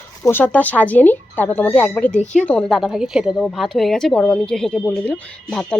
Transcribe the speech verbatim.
প্রসাদটা সাজিয়ে নিই, তারপর তোমাদের একবারে দেখিয়ে তোমাদের দাদাভাইকে খেতে দেবো। ভাত হয়ে গেছে, বড় মামিকে হেঁকে বলে দিলাম ভাতটা